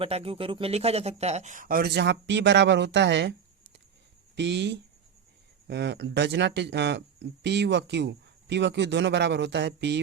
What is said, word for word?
बटा क्यू के रूप में लिखा जा सकता है। और जहाँ पी बराबर होता है पी डज नॉट पी व क्यू पी व क्यू दोनों बराबर होता है पी